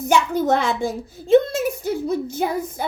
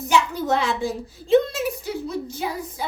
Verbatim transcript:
exactly what happened. You ministers were jealous of